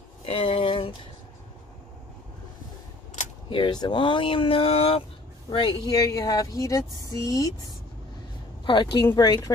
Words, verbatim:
And here's the volume knob. Right here you have heated seats, parking brake